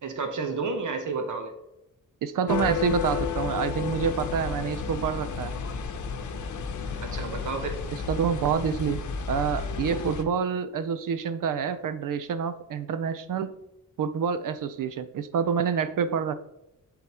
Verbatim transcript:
इसका ऑप्शंस दूं या ऐसे ही बताओगे? इसका तो मैं ऐसे ही बता सकता हूँ, आई थिंक मुझे पता है, मैंने इसको पढ़ रखा है। अच्छा बताओ फिर। इसका तो मैं बहुत इसलिए ये फुटबॉल एसोसिएशन का है, federation of international football association. इसका तो मैंने नेट पे पढ़ रखा है।